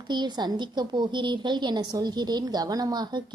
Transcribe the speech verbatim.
வாழ்க்கையில் சந்திக்கப் போகிறீர்கள் என சொல்கிறேன். கவனமாக